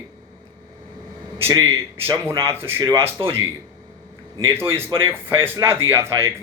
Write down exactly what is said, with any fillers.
श्री शंभुनाथ श्रीवास्तव जी ने तो इस पर एक फैसला दिया था, एक